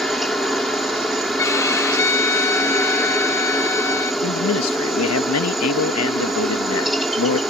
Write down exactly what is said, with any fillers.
In the ministry we have many able and devoted men. Lord,